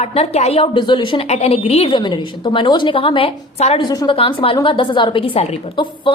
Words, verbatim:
Partner carry out dissolution eight N agreed remuneration. तो मनोज ने कहा मैं सारा डिसोल्यूशन का काम संभालूंगा दस हजार रुपए की सैलरी पर। तो